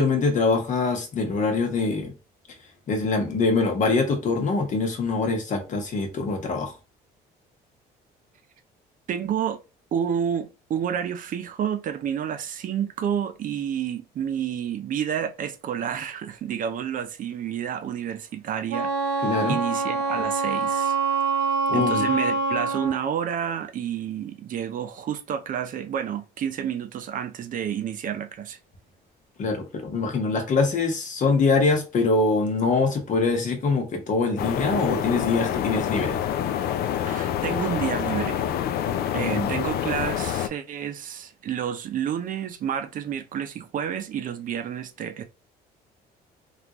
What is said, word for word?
¿Realmente trabajas del horario de, desde la, de, bueno, varía tu turno o tienes una hora exacta así de turno de trabajo? Tengo un, un horario fijo, termino a las cinco y mi vida escolar, digámoslo así, mi vida universitaria Claro. inicia a las seis. Entonces Uy, me desplazo una hora y llego justo a clase, bueno, quince minutos antes de iniciar la clase. claro, pero me imagino, las clases son diarias, pero no se podría decir como que todo el día o tienes días que tienes libre. Tengo un día libre. Eh, tengo clases los lunes, martes, miércoles y jueves y los viernes te-